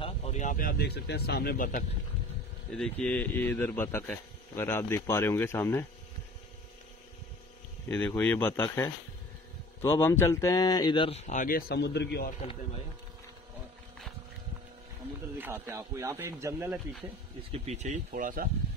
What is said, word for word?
और यहाँ पे आप देख सकते हैं सामने बतख, ये देखिए ये इधर बतख है, अगर आप देख पा रहे होंगे सामने, ये देखो ये बतख है। तो अब हम चलते हैं इधर आगे समुद्र की ओर चलते हैं भाई, और समुद्र दिखाते हैं आपको। यहाँ पे एक जंगल है पीछे, इसके पीछे ही थोड़ा सा